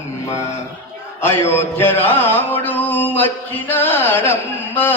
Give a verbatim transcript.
Ayodhya Ramudu వచ్చినాడమ్మ.